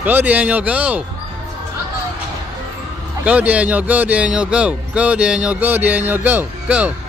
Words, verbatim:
Go, Daniel, go. Go, Daniel, go, Daniel, go. Go, Daniel, go, Daniel, go. Go.